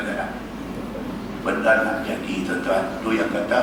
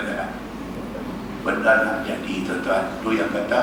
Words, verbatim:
Benda yang jadi tuan-tuan, tu yang kata